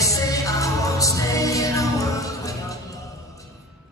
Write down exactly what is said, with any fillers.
Say I won't stay in a world.